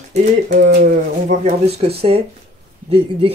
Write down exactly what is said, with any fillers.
Et euh, on va regarder ce que c'est. Des, des